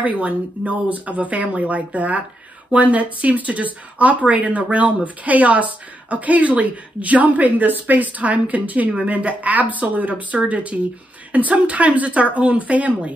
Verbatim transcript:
Everyone knows of a family like that, one that seems to just operate in the realm of chaos, occasionally jumping the space-time continuum into absolute absurdity. And sometimes it's our own family.